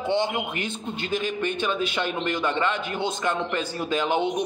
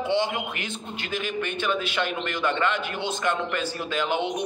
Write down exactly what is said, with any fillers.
corre o risco de, de repente, ela deixar aí no meio da grade, enroscar no pezinho dela ou no